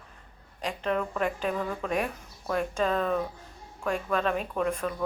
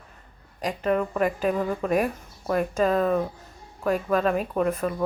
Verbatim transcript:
একটার উপর একটা এভাবে করে কয়েকটা কয়েকবার আমি করে ফেলবো।